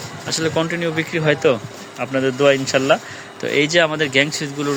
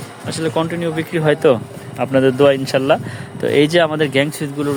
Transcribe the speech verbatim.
আসলে কন্টিনিউ বিক্রি হয় তো, আপনাদের দোয়া ইনশাল্লাহ। তো এই যে আমাদের গ্যাং সুইচগুলো